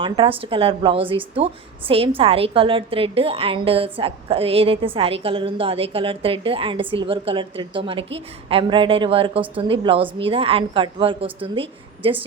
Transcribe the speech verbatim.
Contrast colour blouse ఇస్తూ same sari colour thread and ఏదైతే sari colour ఉందో అదే colour thread and silver colour థ్రెడ్తో మనకి ఎంబ్రాయిడరీ వర్క్ వస్తుంది బ్లౌజ్ మీద అండ్ కట్ వర్క్ వస్తుంది. జస్ట్